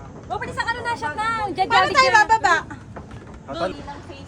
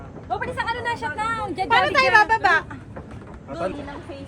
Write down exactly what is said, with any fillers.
Bumalik sa ano na siya na. Paano tayo bababa?